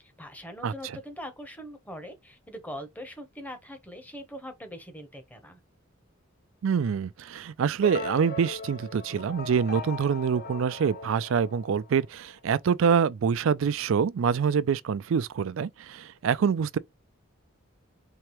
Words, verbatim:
ভাষা নতুনত্ব আচ্ছা। কিন্তু আকর্ষণ করে, কিন্তু গল্পের শক্তি না থাকলে সেই প্রভাবটা বেশি দিন টেকে না। হুম, আসলে আমি বেশ চিন্তিত ছিলাম যে নতুন ধরনের উপন্যাসে ভাষা এবং গল্পের এতটা বৈসাদৃশ্য মাঝে, মাঝে বেশ কনফিউজ করে দেয়। এখন বুঝতে